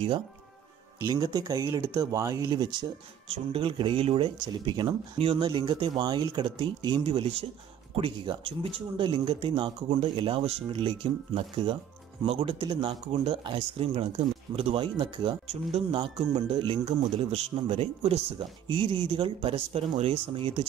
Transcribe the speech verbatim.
ലിംഗത്തെ കയ്യിലെടുത്ത് വായിൽ വെച്ച് ചുണ്ടുകൾക്കിടയിലൂടെ ചലിപ്പിക്കണം. ഇനി ഒന്ന് ലിംഗത്തെ വായിൽ കടത്തി ഈമ്പി വലിച്ച് കുടിക്കുക. ചുംബിച്ചുകൊണ്ട് ലിംഗത്തെ നാക്കുകൊണ്ട് എല്ലാ വശങ്ങളിലേക്കും നക്കുക. മകുടത്തിലെ നാക്കുകൊണ്ട് ഐസ്ക്രീം കണക്ക് മൃദുവായി നക്കുക. ചുണ്ടും നാക്കും കൊണ്ട് ലിംഗം മുതൽ വൃഷ്ണം വരെ ഉരസുക. ഈ രീതികൾ പരസ്പരം ഒരേ സമയത്ത്